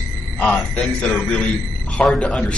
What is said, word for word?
uh, things that are really hard to understand.